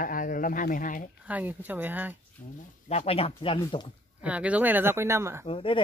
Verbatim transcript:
À, năm hai mươi hai đấy. hai nghìn không trăm mười hai. Ra quanh năm, ra liên tục. À cái giống này là ra quanh năm ạ. Ừ, đây này.